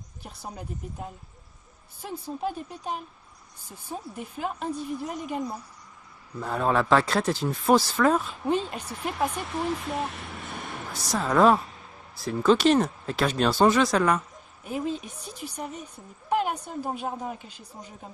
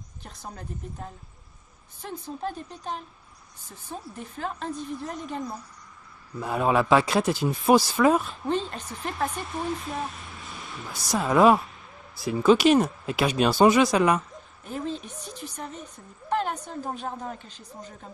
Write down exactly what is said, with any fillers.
qui ressemblent à des pétales. Ce ne sont pas des pétales, ce sont des fleurs individuelles également. Mais alors la pâquerette est une fausse fleur? Oui, elle se fait passer pour une fleur. Bah ça alors? C'est une coquine, elle cache bien son jeu celle-là. Eh oui, et si tu savais, ce n'est pas la seule dans le jardin à cacher son jeu comme